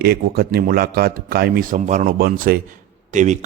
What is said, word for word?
એક વખતની મુલાકાત કાયમી સંભારણો બનશે તેવી